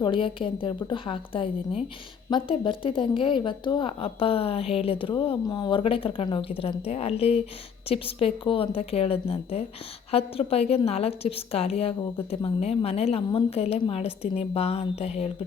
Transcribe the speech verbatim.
ತೊಳೆಯೋಕ್ಕೆ ಅಂತ ಹೇಳ್ಬಿಟ್ಟು ಹಾಕ್ತಾಯಿದ್ದೀನಿ. ಮತ್ತು ಬರ್ತಿದ್ದಂಗೆ ಇವತ್ತು ಅಪ್ಪ ಹೇಳಿದರು, ಹೊರಗಡೆ ಕರ್ಕೊಂಡು ಹೋಗಿದ್ರಂತೆ. ಅಲ್ಲಿ ಚಿಪ್ಸ್ ಬೇಕು ಅಂತ ಕೇಳಿದ್ನಂತೆ. ಹತ್ತು ರೂಪಾಯಿಗೆ ನಾಲ್ಕು ಚಿಪ್ಸ್ ಖಾಲಿಯಾಗಿ ಹೋಗುತ್ತೆ ಮಗನೇ, ಮನೇಲಿ ಅಮ್ಮನ ಕೈಲೇ ಮಾಡಿಸ್ತೀನಿ ಬಾ ಅಂತ ಹೇಳಿಬಿಟ್ಟು